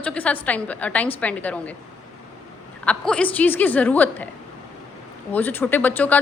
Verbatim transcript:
बच्चों के साथ टाइम टाइम स्पेंड करोगे। आपको इस चीज़ की ज़रूरत है। वो जो छोटे बच्चों का